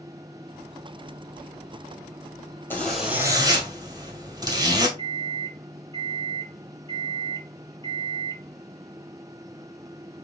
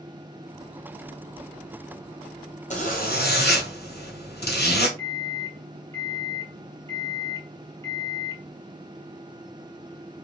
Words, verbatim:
(no speech)